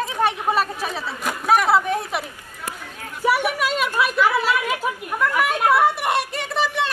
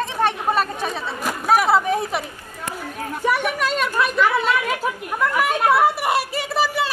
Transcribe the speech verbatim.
के भाई के बुला के चल जाते ना करब यही तरी चल नहीं यार भाई के बुला रे छोटकी हमर माई कहत रहे कि एकदम